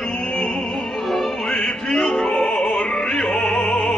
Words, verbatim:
Lui più